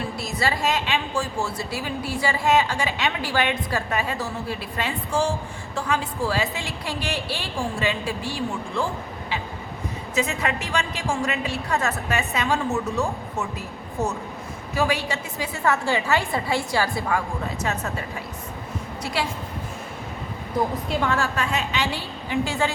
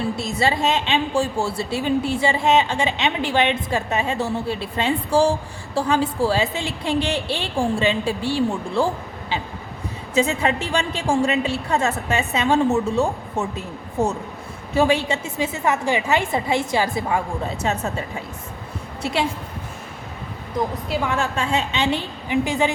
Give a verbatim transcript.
Integer है, m कोई positive integer है, अगर m डिवाइड्स करता है दोनों के डिफरेंस को तो हम इसको ऐसे लिखेंगे a congruent b modulo m। जैसे इकतीस के कॉन्ग्रेंट लिखा जा सकता है सेवन मोडुलो फोर्टीन फोर, क्यों भाई इकतीस में से सात गए अट्ठाईस, अट्ठाईस चार से भाग हो रहा है, चार सात अट्ठाईस, ठीक है। तो उसके बाद आता है एनी इंटीजर